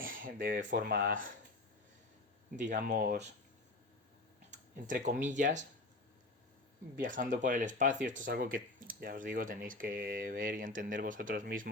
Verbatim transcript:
de forma, digamos, entre comillas, viajando por el espacio. Esto es algo que, ya os digo, tenéis que ver y entender vosotros mismos.